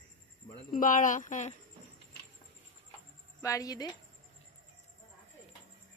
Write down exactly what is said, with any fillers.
বাড়া, হ্যাঁ বাড়িয়ে দে।